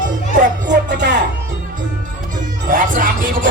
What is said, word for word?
กดกดกระจอกขอสนามบิน